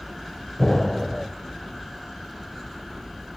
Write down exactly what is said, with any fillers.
(no speech)